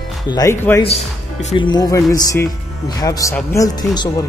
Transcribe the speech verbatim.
Likewise, if we'll move and we'll see, we have several things over